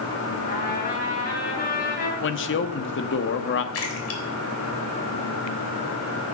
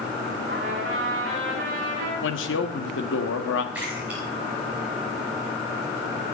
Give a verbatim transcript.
When she opened the door, her